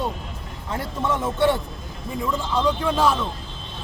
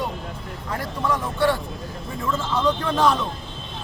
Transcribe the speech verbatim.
आणि तुम्हाला लवकरच मी निवडून आलो किंवा न आलो